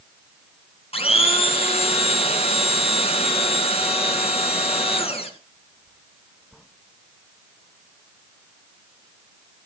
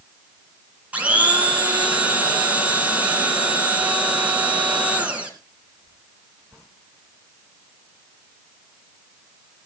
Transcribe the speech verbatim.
(no speech)